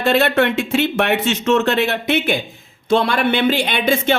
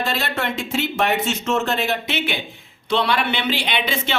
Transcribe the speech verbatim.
करेगा तेईस bytes store करेगा, ठीक है। तो हमारा मेमोरी एड्रेस क्या